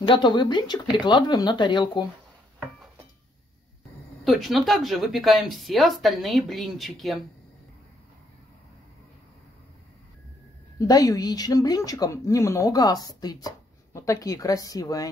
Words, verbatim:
Готовый блинчик перекладываем на тарелку. Точно так же выпекаем все остальные блинчики. Даю яичным блинчикам немного остыть. Вот такие красивые.